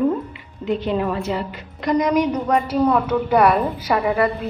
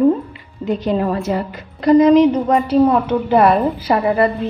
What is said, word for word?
দেখে নেওয়া যাক। এখানে আমি দু বাটি মটর ডাল সারা রাত